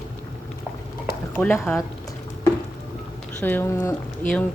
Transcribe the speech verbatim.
ako lahat. So yung yung